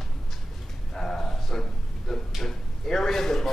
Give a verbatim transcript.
Uh, so the, the area that